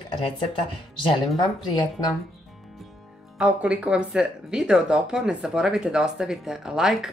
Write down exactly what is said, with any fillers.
recepta. Želim vam prijatno! A ukoliko vam se video dopao, ne zaboravite da ostavite like,